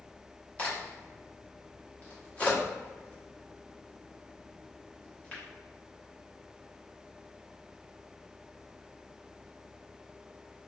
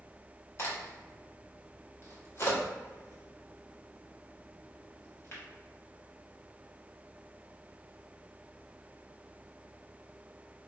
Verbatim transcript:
(no speech)